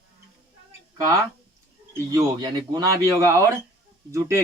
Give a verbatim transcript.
का योग यानी गुना भी होगा और जुटे